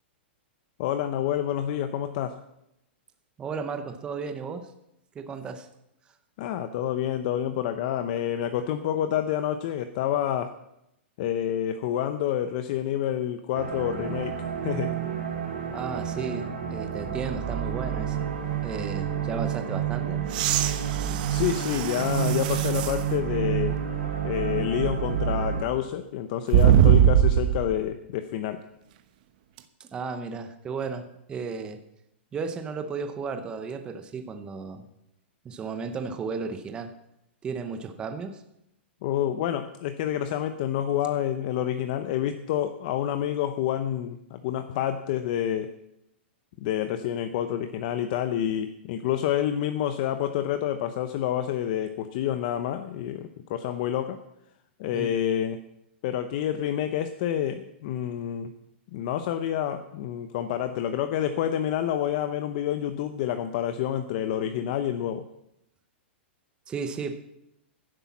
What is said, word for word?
Hola Nahuel, buenos días, ¿cómo estás? Hola Marcos, ¿todo bien? ¿Y vos? ¿Qué contás? Ah, todo bien, todo bien por acá. Me, me acosté un poco tarde anoche, estaba eh, jugando el Resident Evil cuatro Remake. Ah, sí, eh, te entiendo, está muy bueno ese. Eh, ¿ya avanzaste bastante? Sí, sí, ya, ya pasé la parte de eh, Leon contra Krauser, y entonces ya estoy casi cerca de, de final. Ah, mira, qué bueno. Eh, yo ese no lo he podido jugar todavía, pero sí, cuando en su momento me jugué el original. ¿Tiene muchos cambios? Oh, bueno, es que desgraciadamente no he jugado el, el original. He visto a un amigo jugar algunas partes de, de Resident Evil cuatro original y tal, y incluso él mismo se ha puesto el reto de pasárselo a base de cuchillos nada más, y cosas muy locas. Mm. Eh, pero aquí el remake este, mm, no sabría mm, comparártelo. Creo que después de terminarlo voy a ver un video en YouTube de la comparación entre el original y el nuevo. Sí, sí.